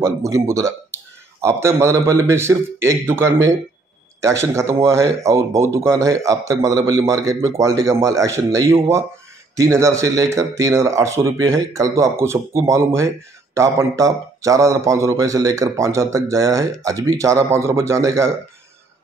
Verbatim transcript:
मुहिम बुधरा अब तक मदनपल्ली में सिर्फ एक दुकान में एक्शन खत्म हुआ है और बहुत दुकान है। अब तक मदनपल्ली मार्केट में क्वालिटी का माल एक्शन नहीं हुआ। तीन हज़ार से लेकर तीन हज़ार आठ सौ रुपये है। कल तो आपको सबको मालूम है टॉप एंड टॉप चार हज़ार पाँच सौ रुपये से लेकर पाँच हज़ार तक जाया है। आज भी चार हज़ार पाँच सौ रुपये जाने का